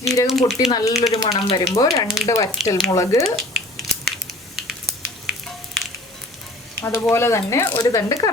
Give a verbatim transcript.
ജീരകം പൊട്ടി നല്ലൊരു മണം വരുമ്പോൾ രണ്ട് വറ്റൽമുളക്, അതുപോലെ തന്നെ ഒരു തണ്ട്